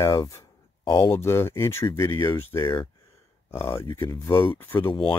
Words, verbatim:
have all of the entry videos there. Uh, you can vote for the one